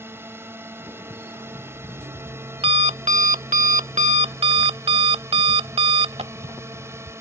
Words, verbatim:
(no speech)